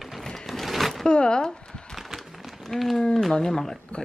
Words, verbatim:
No nie ma lekko.